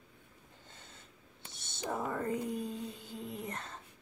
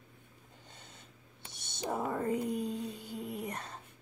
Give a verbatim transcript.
Sorry.